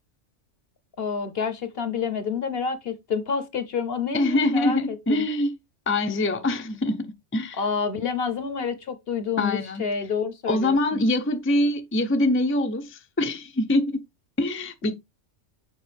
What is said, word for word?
Aa, gerçekten bilemedim de merak ettim. Pas geçiyorum. Aa, neymiş merak ettim. Anjiyo. Aa, bilemezdim ama evet çok duyduğum bir Aynen. şey. Doğru O zaman söylüyorsun. Yahudi Yahudi neyi olur? Bir